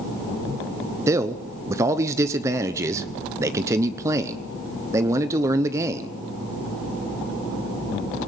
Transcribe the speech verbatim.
Still, with all these disadvantages, they continued playing. They wanted to learn the game.